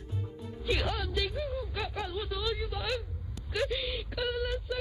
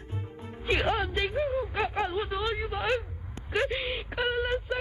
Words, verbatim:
Jika anjing aku kakak bunuh lagi bang. Kalau